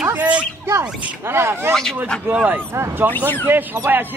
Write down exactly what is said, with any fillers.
क्या है? ना ना, बलছি দুলা ভাই, চন্দন খেয়ে সবাই